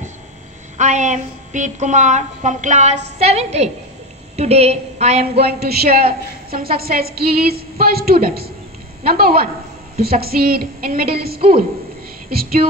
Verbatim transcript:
I am Preet Kumar from class seventh A. Today I am going to share some success keys for students. Number one, to succeed in middle school. Stu